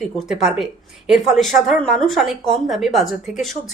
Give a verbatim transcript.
করতে পারবে। এর ফলে সাধারণ মানুষ অনেক কম দামে বাজার থেকে সবজি